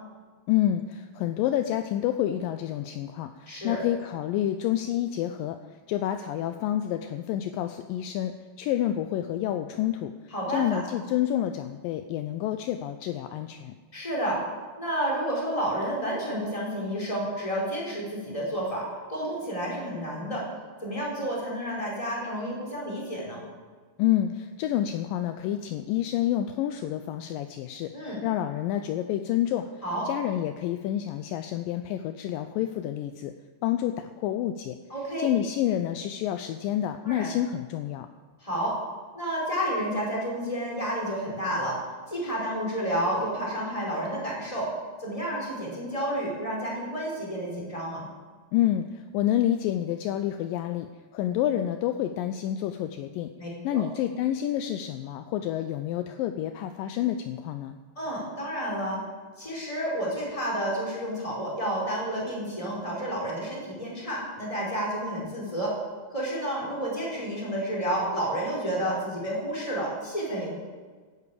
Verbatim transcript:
嗯，很多的家庭都会遇到这种情况，那可以是，考虑中西医结合，就把草药方子的成分去告诉医生，确认不会和药物冲突。这样呢，好办法。既尊重了长辈，也能够确保治疗安全。是的，那如果说老人完全不相信医生，只要坚持自己的做法，沟通起来是很难的。怎么样做才能让大家更容易互相理解呢？嗯，这种情况呢，可以请医生用通俗的方式来解释，嗯，让老人呢觉得被尊重。家好人也可以分享一下身边配合治疗恢复的例子，帮助打破误解。建立，OK，信任呢是需要时间的，当然。耐心很重要。好，那家里人夹在中间，压力就很大了，既怕耽误治疗，又怕伤害老人的感受。怎么样去减轻焦虑，不让家庭关系变得紧张吗？嗯，我能理解你的焦虑和压力，很多人呢都会担心做错决定。那你没错。最担心的是什么？或者有没有特别怕发生的情况呢？嗯，当然了，其实我最怕的就是用草药耽误了病情，导致老人的身体变差，那大家就会很自责。可是呢，如果坚持医生的治疗，老人又觉得自己被忽视了，气氛也